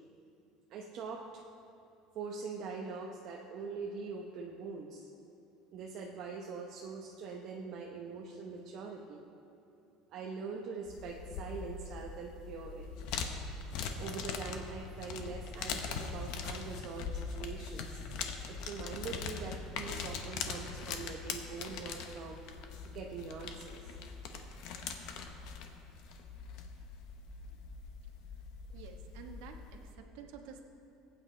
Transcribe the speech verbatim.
I stopped forcing dialogues that only reopened wounds. This advice also strengthened my emotional maturity. I learned to respect silence rather than fear it. Over the time, I felt less anxious about unresolved situations. It reminded me that peace often comes from letting go, not from getting answers. Yes, and that acceptance of the